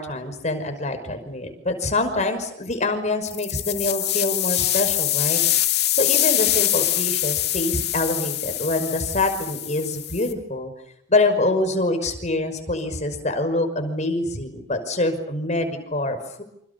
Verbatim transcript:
times than I'd like to admit. But sometimes the ambience makes the meal feel more special, right? So even the simple dishes taste elevated when the setting is beautiful. But I've also experienced places that look amazing but serve a mediocre food.